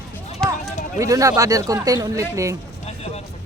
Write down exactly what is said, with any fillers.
We do not have other content, only playing.